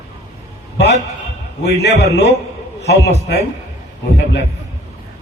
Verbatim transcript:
But we never know how much time we have left.